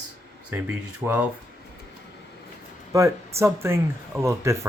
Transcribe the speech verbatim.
same B G twelve, but something a little different.